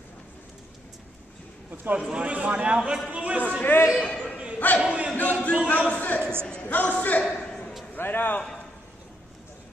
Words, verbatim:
Let's go, Ryan. Come on now. Let's go, Wilson. Hey, no, dude, that was it. That was it. Right out.